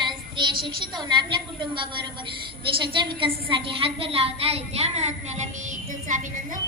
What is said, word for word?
स्त्रिया शिक्षित होऊन आपल्या कुटुंबाबरोबर देशाच्या विकासासाठी हातभार लावत आहेत. त्या महात्म्याला मी एकदाच अभिनंदन